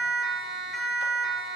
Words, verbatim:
(no speech)